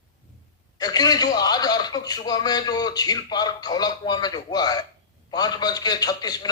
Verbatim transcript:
actually जो आज अर्थ सुबह में जो झील पार्क धौला कुआं में जो हुआ है पांच बज के छत्तीस मिनट